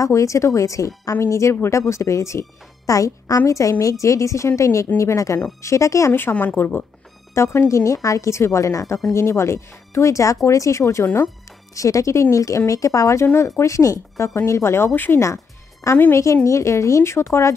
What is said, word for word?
হয়েছে তো হয়েছেই, আমি নিজের ভুলটা বুঝতে পেরেছি। তাই আমি চাই মেঘ যে ডিসিশনটাই নেবে না কেন সেটাকেই আমি সম্মান করব। তখন গিনি আর কিছুই বলে না। তখন গিনি বলে, তুই যা করেছিস ওর জন্য সেটা কি তুই নীলকে মেঘকে পাওয়ার জন্য করিসনি? তখন নীল বলে, অবশ্যই না, আমি মেঘের নীল ঋণ শোধ করার